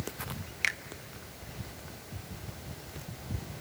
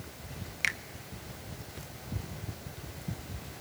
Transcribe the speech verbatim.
(no speech)